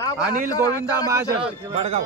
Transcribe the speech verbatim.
Anil Govinda Mahajan, Badgaon.